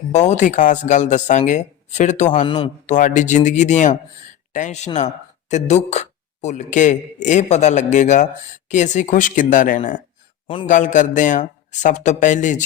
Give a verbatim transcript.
ਬਹੁਤ ਹੀ ਖਾਸ ਗੱਲ ਦੱਸਾਂਗੇ। ਫਿਰ ਤੁਹਾਨੂੰ ਤੁਹਾਡੀ ਜ਼ਿੰਦਗੀ ਦੀਆਂ ਟੈਨਸ਼ਨਾਂ ਤੇ ਦੁੱਖ ਭੁੱਲ ਕੇ ਇਹ ਪਤਾ ਲੱਗੇਗਾ ਕਿ ਅਸੀਂ ਖੁਸ਼ ਕਿੱਦਾਂ ਰਹਿਣਾ। ਹੁਣ ਗੱਲ ਕਰਦੇ ਹਾਂ ਸਭ ਤੋਂ ਪਹਿਲੀ